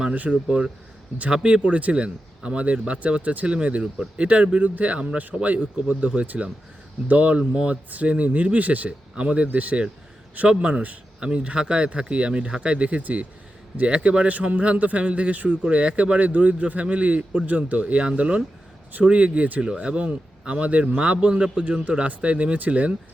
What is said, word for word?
মানুষের উপর ঝাঁপিয়ে পড়েছিলেন, আমাদের বাচ্চা বাচ্চা ছেলে মেয়েদের উপর। এটার বিরুদ্ধে আমরা সবাই ঐক্যবদ্ধ হয়েছিলাম, দল মত শ্রেণী নির্বিশেষে। আমাদের দেশের সব মানুষ, আমি ঢাকায় থাকি, আমি ঢাকায় দেখেছি যে একেবারে সম্ভ্রান্ত ফ্যামিলি থেকে শুরু করে একেবারে দরিদ্র ফ্যামিলি পর্যন্ত এই আন্দোলন ছড়িয়ে গিয়েছিল এবং আমাদের মা বোনরা পর্যন্ত রাস্তায় নেমেছিলেন